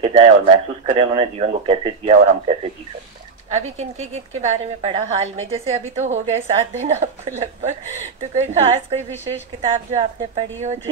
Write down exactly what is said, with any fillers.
के जाए और महसूस करें उन्होंने जीवन को कैसे जिया और हम कैसे जी सकते हैं। अभी किनके गीत के बारे में पढ़ा हाल में? जैसे अभी तो हो गए सात दिन आपको लगभग, तो कोई खास कोई विशेष किताब जो आपने पढ़ी हो?